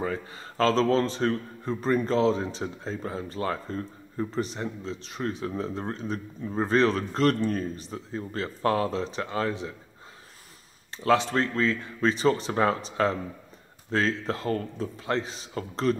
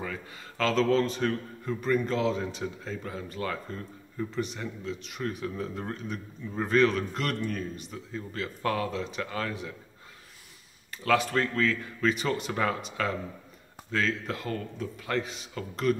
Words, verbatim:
are the ones who, who bring God into Abraham's life, who, who present the truth and the, the, the, reveal the good news that he will be a father to Isaac. Last week we, we talked about um, the, the whole the place of good